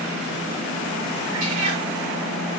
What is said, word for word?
(no speech)